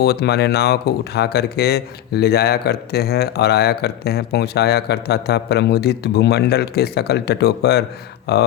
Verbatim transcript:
पोत माने नाव को उठा करके ले जाया करते हैं और आया करते हैं, पहुंचाया करता था प्रमुदित भूमंडल के सकल तटों पर। और